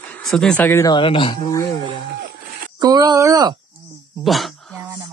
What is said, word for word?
सुत्नै सकिदिन भन न टोरा हो र बा